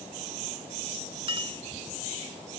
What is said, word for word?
(no speech)